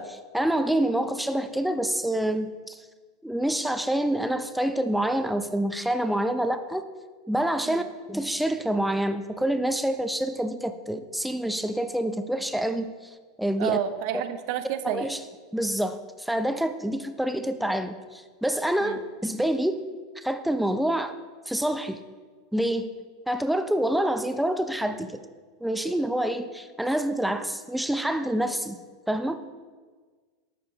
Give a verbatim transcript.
يعني انا واجهني موقف شبه كده، بس مش عشان انا في تايتل معين او في مخانه معينه، لا، بل عشان انا كنت في شركه معينه، فكل الناس شايفه الشركه دي كانت سين من الشركات، يعني كانت وحشه قوي، بيئه اه فاي حد بيشتغل فيها سيء. وحشه بالظبط. فده كانت دي كانت طريقه التعامل. بس انا بالنسبه لي خدت الموضوع في صالحي. ليه؟ اعتبرته والله العظيم اعتبرته تحدي كده، ماشي، اللي هو ايه، انا هثبت العكس، مش لحد لنفسي، فاهمه؟